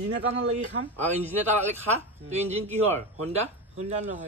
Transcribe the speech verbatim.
engine এটা নালাগি খাম আৰু ইঞ্জিন এটা লাগি খা তো ইঞ্জিন কি হৰ হন্ডা হন্ডা নহয়